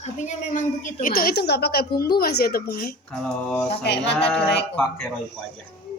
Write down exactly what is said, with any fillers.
H P-nya memang begitu, Mas. Itu itu nggak pakai bumbu, Mas, ya tepungnya? Kalau saya pakai Royco aja.